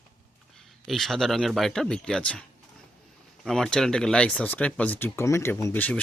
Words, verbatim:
এই সাদা রঙের বাড়িটা বিক্রি আছে। আমার চ্যানেলটাকে লাইক, সাবস্ক্রাইব, পজিটিভ কমেন্ট এবং বেশি বেশি